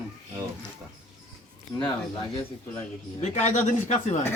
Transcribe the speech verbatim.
না লাগে একটু লাগে বেকায়দা জিনিস কাছে ভাই